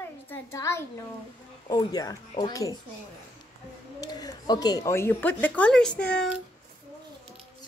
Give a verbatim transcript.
The dino. Oh yeah. Okay. Dinosaur. Okay. Oh, you put the colors now.